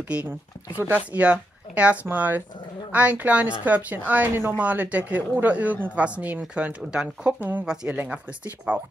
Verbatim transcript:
gegen, sodass ihr erstmal ein kleines Körbchen, eine normale Decke oder irgendwas nehmen könnt und dann gucken, was ihr längerfristig braucht.